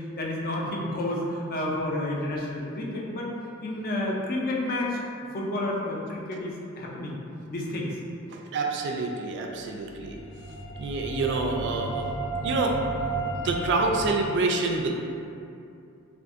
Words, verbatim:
that is not in course uh, for uh, international cricket, but in uh, cricket match, football or uh, cricket is happening. These things. Absolutely, absolutely. Y- you know, uh, you know, the crowd celebration, the